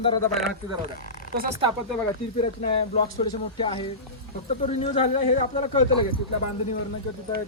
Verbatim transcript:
तसं स्थापत्य बघा, तिरपी रचना आहे, ब्लॉक्स थोडेसे मोठे आहे, फक्त तो रिन्यू झालेला हे आपल्याला कळतं लगेच तिथल्या बांधणीवरनं किंवा तिथं